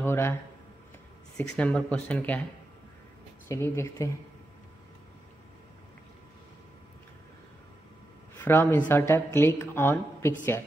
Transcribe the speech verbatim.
हो रहा है। सिक्स नंबर क्वेश्चन क्या है, चलिए देखते हैं। From insert tab click on picture.